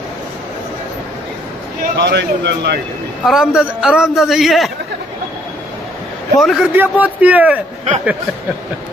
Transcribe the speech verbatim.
आराम दा आराम दा जाइए फोन कर दिया पहुंचती है।